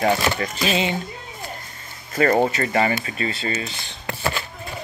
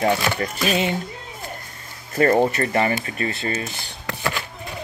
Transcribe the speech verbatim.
twenty fifteen. Clear Orchard Diamond Producers.